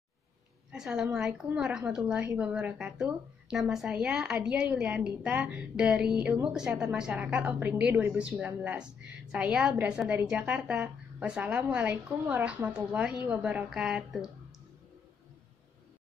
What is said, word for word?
Assalamualaikum warahmatullahi wabarakatuh. Nama saya Adia Yuliandita dari Ilmu Kesehatan Masyarakat Offering Day dua ribu sembilan belas. Saya berasal dari Jakarta. Wassalamualaikum warahmatullahi wabarakatuh.